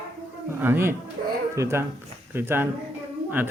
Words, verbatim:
อันนี้ถือจานถือจาน